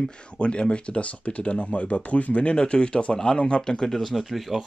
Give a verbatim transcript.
und er möchte das doch bitte dann nochmal überprüfen. Wenn ihr natürlich davon Ahnung habt, dann könnt ihr das natürlich auch